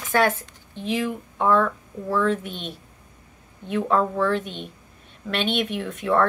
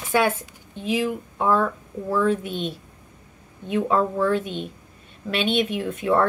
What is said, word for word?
says, you are worthy. You are worthy. Many of you, if you are